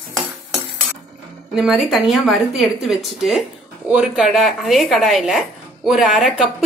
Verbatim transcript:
இந்த மாதிரி தனியா வறுத்து எடுத்து வச்சுட்டு ஒரு கடாய் அதே கடாயில ஒரு அரை கப்பு